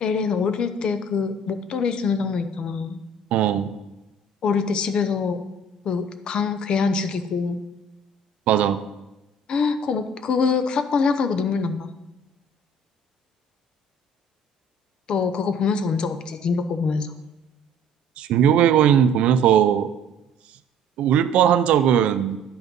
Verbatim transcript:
엘엔 어릴 때 그 목도리 주는 장면 있잖아. 어, 어릴 때 집에서 그 강 괴한 죽이고. 맞아. 헉, 그, 목- 그 사건 생각하니까 눈물 난다. 너 그거 보면서 운 적 없지? 링거 거 보면서. 중교의 거인 보면서 울 뻔한 적은